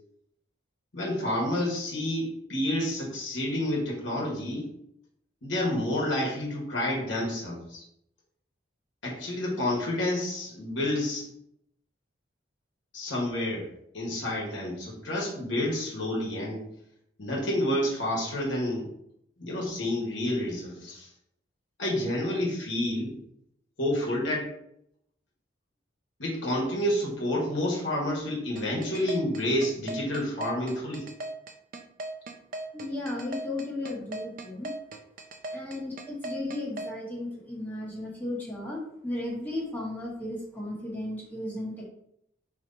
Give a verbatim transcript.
When farmers see peers succeeding with technology, they are more likely to try it themselves. Actually, the confidence builds somewhere inside them. So trust builds slowly, and nothing works faster than you know seeing real results. I genuinely feel hopeful that with continuous support, most farmers will eventually embrace digital farming fully. Yeah, I totally agree with you. And it's really exciting to imagine a future where every farmer feels confident using tech.